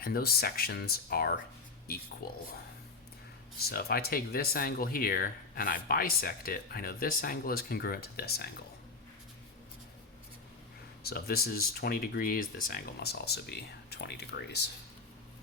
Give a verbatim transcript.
and those sections are equal. So if I take this angle here and I bisect it, I know this angle is congruent to this angle. So if this is twenty degrees, this angle must also be twenty degrees.